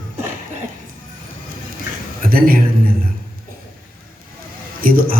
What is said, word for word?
ಅದನ್ನೇ ಹೇಳಿದ್ನಲ್ಲ, ಇದು